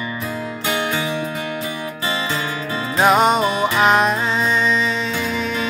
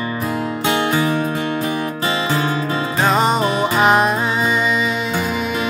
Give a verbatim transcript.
Now I